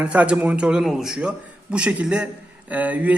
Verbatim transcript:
Yani sadece monitörden oluşuyor. Bu şekilde U